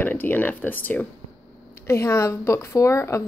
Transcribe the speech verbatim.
I'm gonna D N F this too. I have book four of